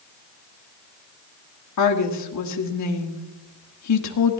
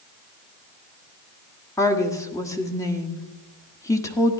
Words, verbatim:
Argus was his name. He told